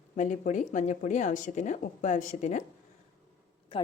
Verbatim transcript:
മല്ലിപ്പൊടി, മഞ്ഞൾപ്പൊടി ആവശ്യത്തിന്, ഉപ്പ് ആവശ്യത്തിന്,